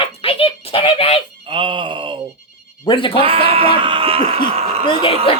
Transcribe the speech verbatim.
Are you kidding me? Oh. Where did the call stop, Ron? We need to